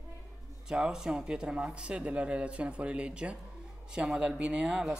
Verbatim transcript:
Ciao, siamo Pietro e Max della redazione Fuorilegge. Siamo ad Albinea, la